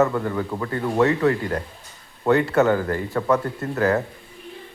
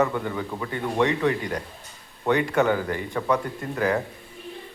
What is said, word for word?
ಬಂದಿರಬೇಕು. ಬಟ್ ಇದು white white ಇದೆ, ವೈಟ್ ಕಲರ್ ಇದೆ. ಈ ಚಪಾತಿ ತಿಂದರೆ